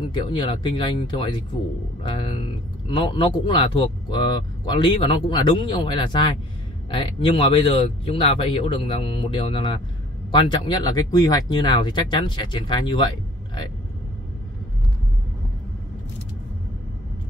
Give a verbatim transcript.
kiểu như là kinh doanh thương mại dịch vụ, à, nó nó cũng là thuộc uh, quản lý và nó cũng là đúng chứ không phải là sai. Đấy, nhưng mà bây giờ chúng ta phải hiểu được rằng một điều rằng là quan trọng nhất là cái quy hoạch như nào thì chắc chắn sẽ triển khai như vậy. Đấy.